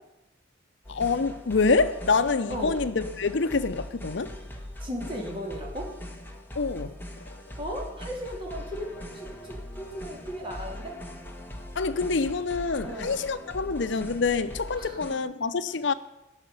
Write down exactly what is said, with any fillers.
아니, 왜? 나는 어, 이 번인데 왜 그렇게 생각해, 너는? 진짜 이 번이라고? 어. 어? 한 시간 동안 티비, 티비 나가는데? 아니, 근데 이거는 한 어. 시간만 하면 되잖아. 근데 첫 번째 거는 다섯 시간